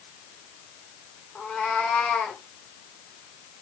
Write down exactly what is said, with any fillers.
(no speech)